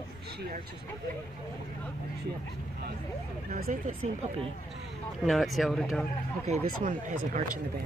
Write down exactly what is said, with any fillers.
She artistically. She. Now is that that same puppy? No, it's the older dog. Okay, this one has an arch in the back.